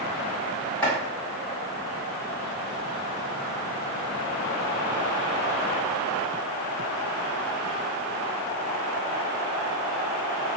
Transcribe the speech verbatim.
(no speech)